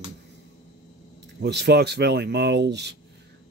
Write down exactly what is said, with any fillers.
was Fox Valley Models